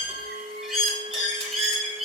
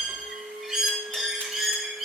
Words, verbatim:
(no speech)